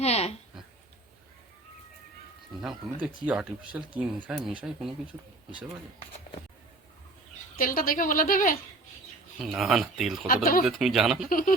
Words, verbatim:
হ্যাঁ না হলুদে কি আর্টিফিশিয়াল কি মিশায় মিশায় কোনো কিছু হিসাব আছে? তেলটা দেখে বলে দেবে? না না তেল কতটা দিতে তুমি জানো না?